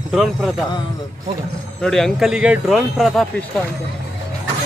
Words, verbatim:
Drone Pratap ನೋಡಿ, ಅಂಕಲಿಗೆ drone Pratap ಇಷ್ಟ ಅಂತ.